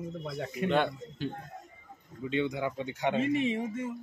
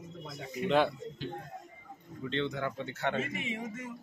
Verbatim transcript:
पूरा वीडियो उधर आपको दिखा रहे हैं।